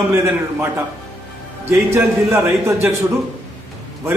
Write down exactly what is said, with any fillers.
లేదనే మాట. జైత్యాల జిల్లా రైతు అధ్యక్షుడు